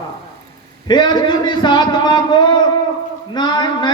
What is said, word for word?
हे अर्जुन, इस आत्मा को ना